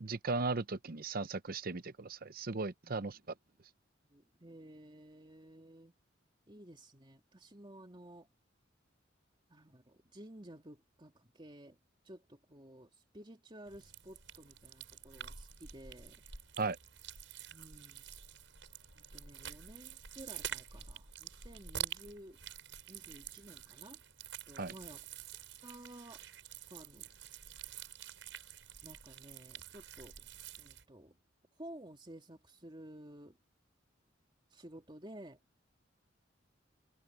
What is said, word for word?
時間あるときに散策してみてください。すごい楽しかったです。へえ、いいですね。私もあの、なんだろう、神社仏閣系、ちょっとこう、スピリチュアルスポットみたいなところが好きで、うん、はい。えっとね、よねんくらい前かな。にせんにじゅう、にじゅういちねんかな。はい。とまあ、北川の、なんかね、ちょっと、うんと、本を制作する仕事で、